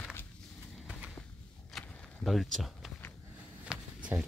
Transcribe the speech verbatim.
넓죠. 자,